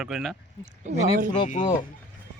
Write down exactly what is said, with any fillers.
করি না mini pro pro